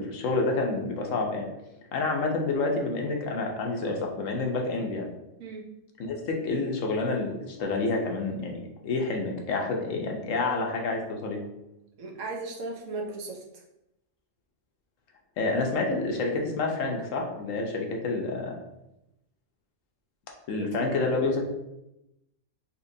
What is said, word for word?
الشغل ده كان بيبقى صعب يعني. انا عامه دلوقتي بما انك، انا عندي سؤال صح، بما انك باك اند يعني، مم. نفسك ايه الشغلانه اللي تشتغليها كمان يعني؟ ايه حلمك؟ ايه احلى إيه يعني ايه اعلى حاجه عايزه توصليها؟ عايزة اشتغل في مايكروسوفت. آه، انا سمعت الشركات اسمها فرانك، صح؟ اللي هي الشركات ال- الفرانك ده اللي هو بيمسك